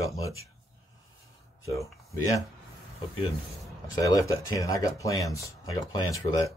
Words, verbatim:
about much. So, but yeah, hope good. Like I say, I left that ten, and I got plans. I got plans for that